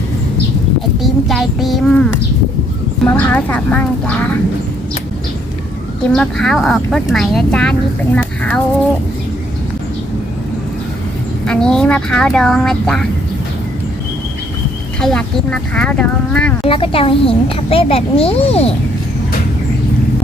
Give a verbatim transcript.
ไอติมใจติมมะพร้าวสับมั่งจ้าติมมะพร้าวออกรสใหม่นะจ้านี่เป็นมะพร้าวอันนี้มะพร้าวดองนะจ้าใครอยากกินมะพร้าวดองมั่งแล้วก็จะเห็นคาเฟ่แบบนี้